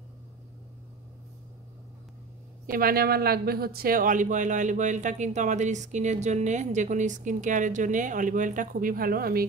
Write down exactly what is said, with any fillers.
এবারে আমার লাগবে হচ্ছে অলিভ অয়েল। অলিভ অয়েলটা কিন্তু আমাদের স্কিনের জন্য, যে কোনো স্কিন কেয়ারের জন্য অলিভ অয়েলটা খুবই ভালো। আমি